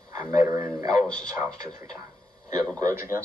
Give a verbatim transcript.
I met her in Elvis's house two or three times. You have a grudge against her?